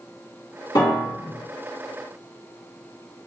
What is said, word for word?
(no speech)